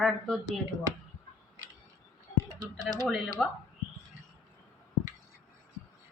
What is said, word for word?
আর দুধ দিয়ে দেবো, দুধটাকে ঘোলে নেব।